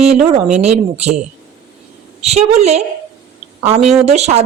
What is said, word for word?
এলো রমেনের মুখে। সে বললে, আমি ওদের